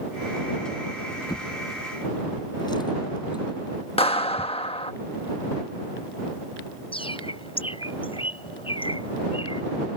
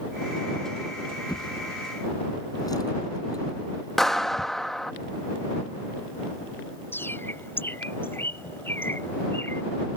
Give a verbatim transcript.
(no speech)